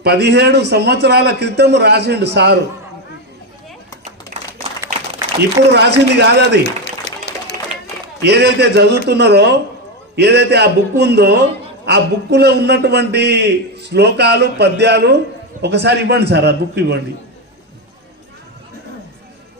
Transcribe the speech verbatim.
పదిహేడు సంవత్సరాల క్రితం రాసిండు సారు. ఇప్పుడు రాసింది కాదు అది. ఏదైతే చదువుతున్నారో, ఏదైతే ఆ బుక్ ఉందో, ఆ బుక్లో ఉన్నటువంటి శ్లోకాలు, పద్యాలు ఒకసారి ఇవ్వండి సార్. ఆ బుక్ ఇవ్వండి.